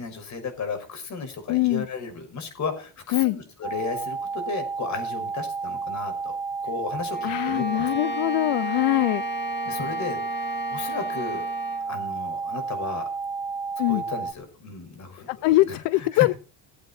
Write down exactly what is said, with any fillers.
な女性だから複数の人から言い寄うん。られる、もしくは複数はい。の人と恋愛することで、こう愛情を満たしてたのかなと、こう話を聞あいてて思あ、ったんですね。なるほど、はい。で、それで、おそらくあの、あなたは、そう言っうん。たんですよ。うん、なんかふあ、あ、言った言った